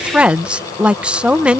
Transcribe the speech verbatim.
Threads, like so many